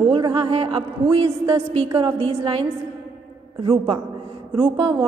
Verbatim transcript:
बोल रहा है। अब who is the speaker of these lines? Rupa. Rupa